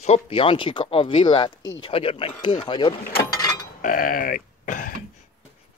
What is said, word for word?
Hopp, Jancsika, a villát így hagyod, meg kint hagyod.